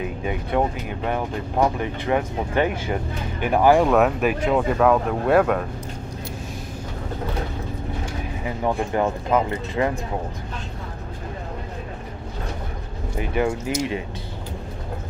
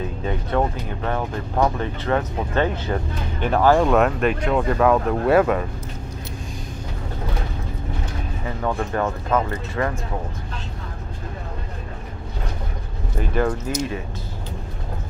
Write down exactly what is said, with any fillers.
They're talking about the public transportation. In Ireland, they talk about the weather and not about the public transport. They don't need it.